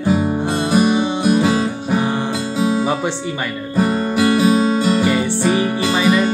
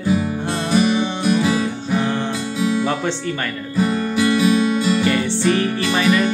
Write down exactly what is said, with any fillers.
वापस E minor, okay सी E minor,